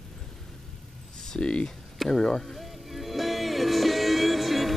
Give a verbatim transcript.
Let's see, there we are.